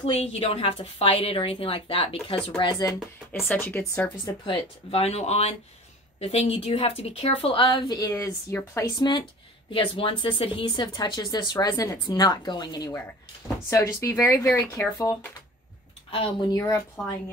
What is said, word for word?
quickly. You don't have to fight it or anything like that because resin is such a good surface to put vinyl on. The thing you do have to be careful of is your placement, because once this adhesive touches this resin, it's not going anywhere. So just be very, very careful um, when you're applying it.